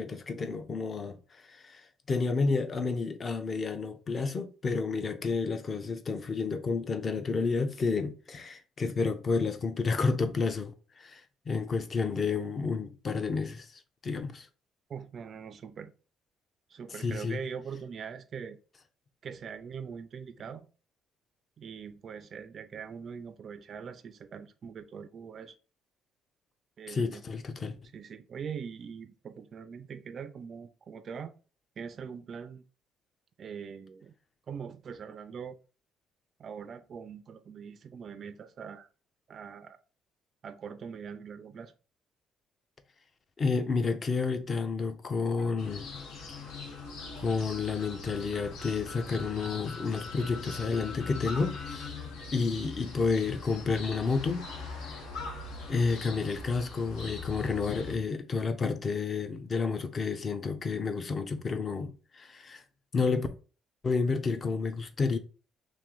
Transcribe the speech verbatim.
metas que tengo como a, tenía a, meni- a, meni- a mediano plazo, pero mira que las cosas están fluyendo con tanta naturalidad que, que espero poderlas cumplir a corto plazo, en cuestión de un, un par de meses, digamos. Uf, no, no, no, súper, súper. Sí, Creo que sí. hay oportunidades que, que se dan en el momento indicado y pues eh, ya queda uno en aprovecharlas y sacarles como que todo el jugo a eso. Sí, Eh, total, total. sí, sí. Oye, y, y profesionalmente, ¿qué tal? ¿Cómo, cómo te va? ¿Tienes algún plan? Eh, como pues hablando ahora con, con lo que me dijiste como de metas a, a, a corto, mediano y largo plazo. Eh, mira que ahorita ando con, con la mentalidad de sacar unos, unos proyectos adelante que tengo y, y poder comprarme una moto, eh, cambiar el casco, eh, como renovar eh, toda la parte de, de la moto que siento que me gusta mucho, pero no, no le puedo invertir como me gustaría.